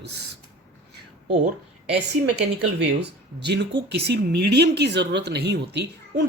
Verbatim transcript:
और ऐसी mechanical waves जिनको किसी मीडियम की ज़रूरत नहीं होती उन